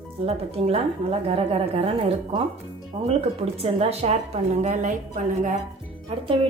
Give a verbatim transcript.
நல்லா பார்த்தீங்களா, நல்லா கர கர கரன்னு இருக்கும். உங்களுக்கு பிடிச்சிருந்தா ஷேர் பண்ணுங்கள், லைக் பண்ணுங்கள். அடுத்த வீடியோ